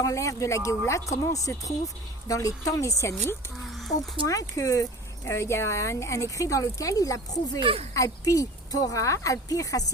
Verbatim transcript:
dans l'ère de la Géoula, comment on se trouve dans les temps messianiques, au point que il euh, y a un, un écrit dans lequel il a prouvé Alpi Torah, Alpi Chassidut,